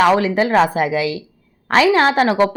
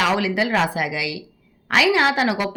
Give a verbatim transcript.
ఆవులింతలు రాసాగాయి. అయినా తన గొప్ప